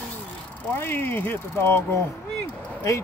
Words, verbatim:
Why you ain't hit the doggone?